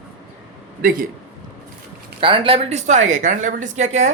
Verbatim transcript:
देखिए current liabilities तो आएगा, करंट लायबिलिटीज क्या क्या है,